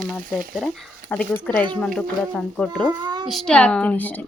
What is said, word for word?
ಮಾಡ್ತಾ ಇರ್ತಾರೆ, ಅದಕ್ಕೋಸ್ಕರ ಯಜಮಾನ್ರು ಕೂಡ ತಂದುಕೊಟ್ರು. ಇಷ್ಟ ಆಗ್ತೀನಿ ಇಷ್ಟೇ.